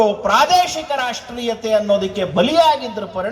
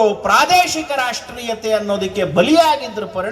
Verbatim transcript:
ಪ್ರಾದೇಶಿಕ ರಾಷ್ಟ್ರೀಯತೆ ಅನ್ನೋದಕ್ಕೆ ಬಲಿಯಾಗಿದ್ರ ಪರಿಣಾಮ